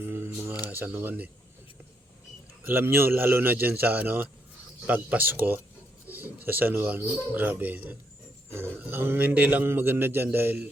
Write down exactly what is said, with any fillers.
mga sanuan eh. Alam nyo, lalo na dyan sa ano, pagpasko sa San Juan, grabe. Uh, ang hindi lang maganda dyan dahil